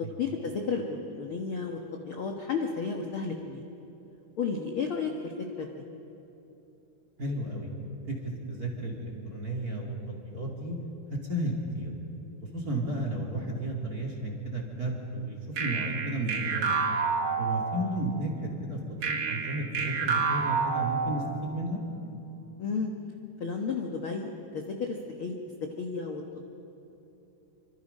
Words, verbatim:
تطبيق التذاكر الإلكترونية والتطبيقات حل سريع وسهل كمان. قُل لي إيه رأيك في الفكرة دي؟ حلو أوي. فكرة التذاكر الإلكترونية والتطبيقات دي هتسهّل كتير، خصوصًا بقى لو الواحد يقدر يشحن كده الكارت ويشوف المواعيد كده من جوّاه. هو في مدن نجحت كده في تطبيق أنظمة تذاكر ذكية كده ممكن نستفيد منها؟ إمم، في لندن ودبي التذاكر الذكي الذكية والتط